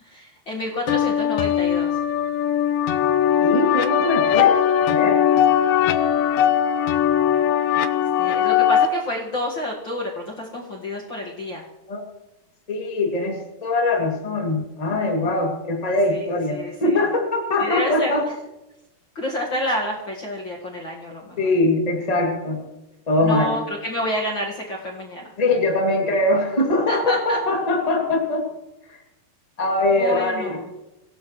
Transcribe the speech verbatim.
En mil cuatrocientos noventa y dos. Sí, lo que pasa es que fue el doce de octubre, de pronto estás confundido es por el día. Sí, tienes toda la razón. Ay, wow, qué falla de Sí, historia. sí, sí. Sí, debe ser. Cruzaste la, la fecha del día con el año a lo mejor. Sí, exacto. Todo No, mal. creo que me voy a ganar ese café mañana. Sí, yo también creo. A ver, Bueno, Dani.